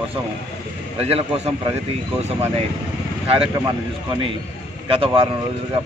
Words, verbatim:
కోసం ప్రజల కోసం ప్రగతి కోసం అనే కార్యక్రమాన్ని తీసుకొని గత వారం రోజులుగా